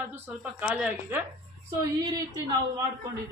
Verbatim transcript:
ಅದು ಸ್ವಲ್ಪ ಖಾಲಿ ಆಗಿದೆ. ಸೊ ಈ ರೀತಿ ನಾವು ಮಾಡ್ಕೊಂಡಿದ್ದೀವಿ.